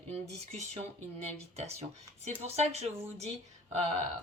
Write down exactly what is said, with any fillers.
une discussion, une invitation. C'est pour ça que je vous dis, euh,